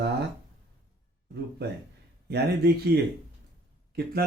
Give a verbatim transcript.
लाख रुपए। यानी देखिए कितना